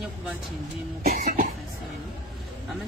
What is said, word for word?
kuba nti ndi mu